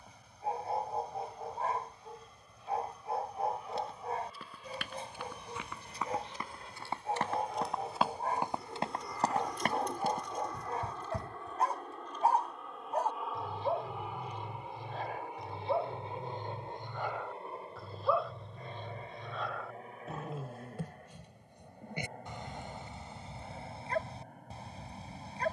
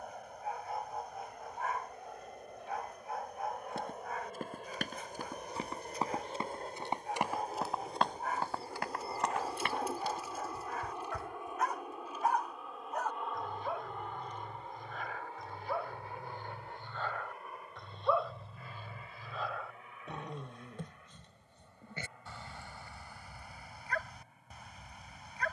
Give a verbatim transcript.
(no speech)